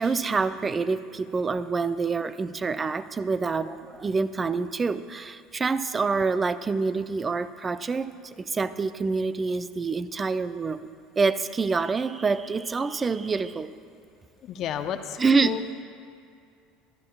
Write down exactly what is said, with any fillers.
Shows how creative people are when they are interact without even planning to. Trends are like community art project, except the community is the entire world. It's chaotic, but it's also beautiful. Yeah, what's cool